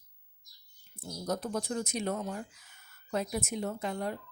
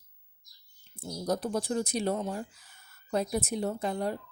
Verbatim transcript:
গত বছরও ছিল আমার কয়েকটা ছিল কালার